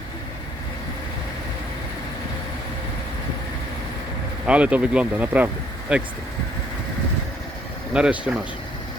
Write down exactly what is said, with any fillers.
Ale to wygląda naprawdę ekstra. Nareszcie masz.